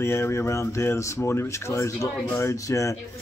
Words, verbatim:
The area around here this morning, which closed a lot of roads. Yeah.